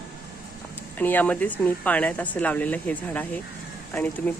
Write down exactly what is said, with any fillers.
आणि यामध्येच मी पाण्यात असं लावलेलं हे झाड आहे आणि तुम्ही